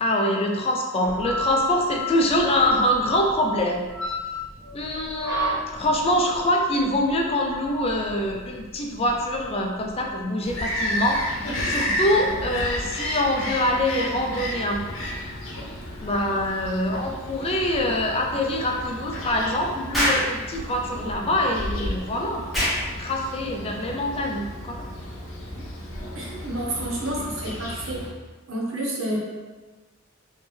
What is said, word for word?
Ah oui, le transport. Le transport, c'est toujours un, un grand problème. Hmm, franchement, je crois qu'il vaut mieux qu'on loue euh, une petite voiture euh, comme ça pour bouger facilement. Surtout euh, si on veut aller randonner un peu. Bah, euh, on pourrait euh, atterrir à Toulouse, par exemple, louer une petite voiture là-bas et voilà, tracer vers les montagnes, quoi. Bon, franchement, ça serait parfait. En plus, euh,